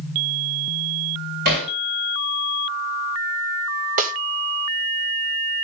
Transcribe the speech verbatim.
(no speech)